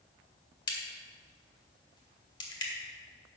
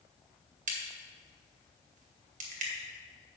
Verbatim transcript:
(no speech)